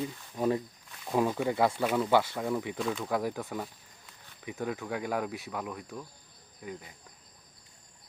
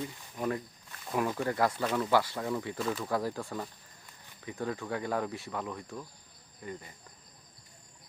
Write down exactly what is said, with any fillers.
অনেক ঘন করে গাছ লাগানো, বাঁশ লাগানো, ভিতরে ঢোকা যাইতেছে না। ভিতরে ঢোকা গেলে আরও বেশি ভালো হইতো। এই দেখেন